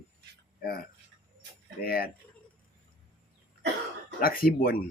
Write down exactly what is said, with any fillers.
เออแปดหลักสิบบน